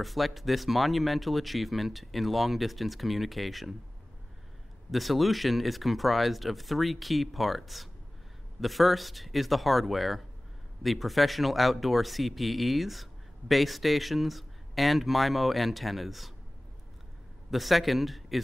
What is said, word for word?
reflect this monumental achievement in long-distance communication. The solution is comprised of three key parts. The first is the hardware, the professional outdoor C P Es, base stations, and MIMO antennas. The second is